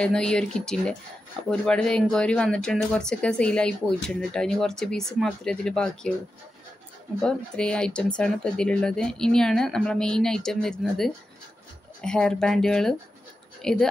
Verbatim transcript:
ഈ ഒരു കിറ്റിൻ്റെ. അപ്പോൾ ഒരുപാട് എൻക്വയറി വന്നിട്ടുണ്ട്, കുറച്ചൊക്കെ സെയിലായി പോയിട്ടുണ്ട് കേട്ടോ. ഇനി കുറച്ച് പീസ് മാത്രമേ ഇതിൽ ബാക്കിയുള്ളൂ. അപ്പോൾ ഇത്രയും ഐറ്റംസാണ് ഇപ്പോൾ ഇതിലുള്ളത്. ഇനിയാണ് നമ്മളെ മെയിൻ ഐറ്റം വരുന്നത് ഹെയർ ബാൻഡുകൾ. ഇത്